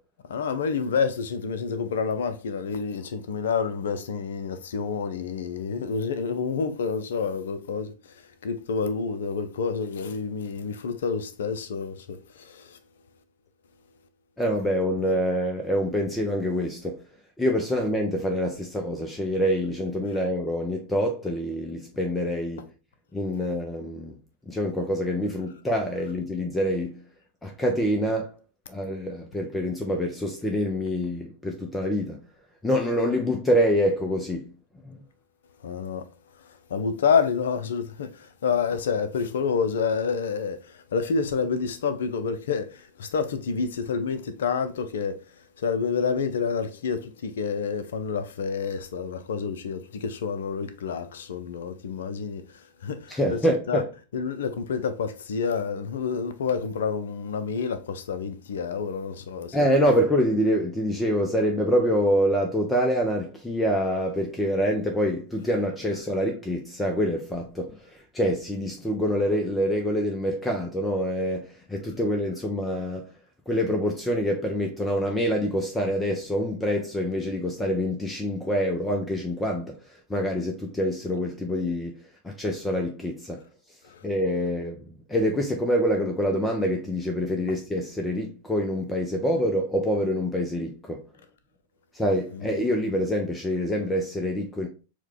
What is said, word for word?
Ah, no, ma io li investo centomila senza comprare la macchina, lì centomila euro li investo in azioni, così, comunque non so, qualcosa, criptovaluta, qualcosa che mi, mi- mi frutta lo stesso, non so. Eh, vabbè, è un, eh, è un pensiero anche questo. Io personalmente farei la stessa cosa, sceglierei i centomila euro ogni tot, li, li spenderei in, ehm, diciamo, in qualcosa che mi frutta e li utilizzerei a catena eh, per, per, insomma, per sostenermi per tutta la vita. No, non, non li butterei, ecco così. Ah, no. A buttarli, no, assolutamente. No, eh, cioè, è pericoloso. eh. Alla fine sarebbe distopico perché sta tutti i vizi talmente tanto che sarebbe veramente l'anarchia, tutti che fanno la festa, una cosa lucida, tutti che suonano il clacson, no? Ti immagini la città, il- la completa pazzia. Poi vai a comprare una mela, costa venti euro, non so, Eh no, per quello ti, dire- ti dicevo, sarebbe proprio la totale anarchia perché veramente poi tutti hanno accesso alla ricchezza, quello è il fatto. Cioè si distruggono le, re- le regole del mercato, no? E, e tutte quelle, insomma, quelle proporzioni che permettono a una mela di costare adesso un prezzo invece di costare venticinque euro, o anche cinquanta, magari se tutti avessero quel tipo di accesso alla ricchezza. E- ed è questa è come quella, quella domanda che ti dice preferiresti essere ricco in un paese povero o povero in un paese ricco? Sai, eh, io lì per esempio sceglierei sempre essere ricco in